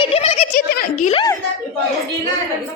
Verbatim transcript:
Gila. Gila.